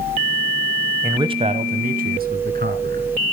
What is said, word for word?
In which battle Demetrius was the conqueror?